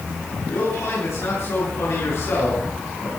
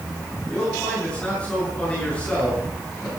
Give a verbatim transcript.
You'll find it's not so funny yourself, but